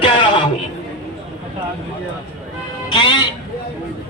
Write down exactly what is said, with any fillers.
कह रहा हूं कि